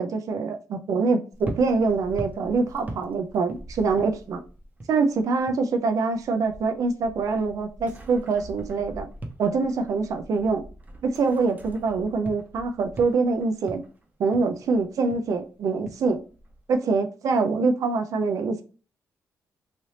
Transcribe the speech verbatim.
就是呃国内普遍用的那个绿泡泡那种社交媒体嘛。像其他就是大家说的什么 Instagram 或 Facebook 什么之类的，我真的是很少去用，而且我也不知道如何用它和周边的一些朋友去建立一些联系，而且在我绿泡泡上面的一些